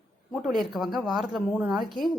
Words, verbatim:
மூட்டு வலி இருக்கவங்க வாரத்தில் மூணு நாளைக்கு